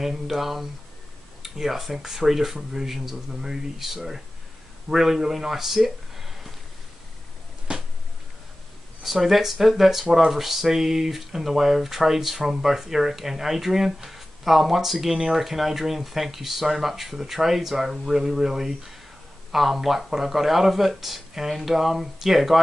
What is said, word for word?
and um, yeah, I think three different versions of the movie, so really really nice set. So that's it. That's what I've received in the way of trades from both Eric and Adrian. Um, once again, Eric and Adrian, thank you so much for the trades. I really really um, like what I got out of it, and um, yeah guys,